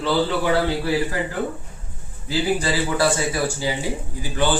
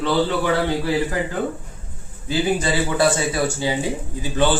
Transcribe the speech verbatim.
Blouse లో కూడా మీకు ఎలిఫెంట్ వీవింగ్ జరీ బుటాస్ అయితే వచ్చినాయండి. ఇది బ్లౌజ్